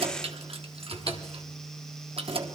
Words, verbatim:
(no speech)